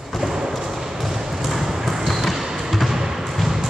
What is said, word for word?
(no speech)